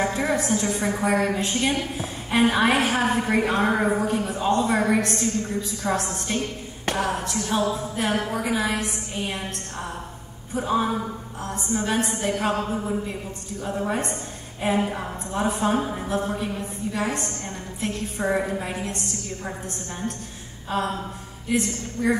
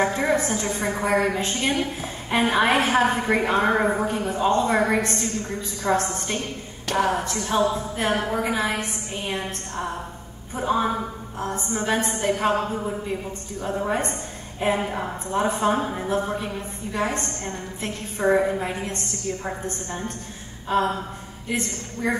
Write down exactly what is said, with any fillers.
Director of Center for Inquiry Michigan, and I have the great honor of working with all of our great student groups across the state uh, to help them organize and uh, put on uh, some events that they probably wouldn't be able to do otherwise. And uh, it's a lot of fun, and I love working with you guys, and thank you for inviting us to be a part of this event. Um, it is, we're